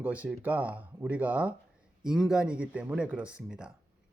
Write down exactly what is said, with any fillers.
것일까? 우리가 인간이기 때문에 그렇습니다.